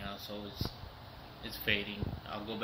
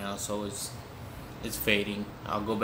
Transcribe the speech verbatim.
now, so it's it's fading. I'll go back.